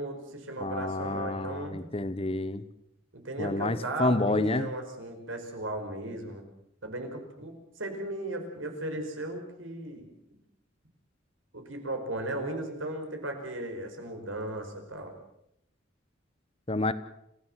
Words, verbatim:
outro sistema operacional, Ah, então entendi. não tem Tu nem é o que eu mais dar fanboy, opinião né? assim, pessoal mesmo. Também nunca, sempre me, me ofereceu o que, o que propõe, né? O Windows, então não tem para que essa mudança e tal. Tu é mais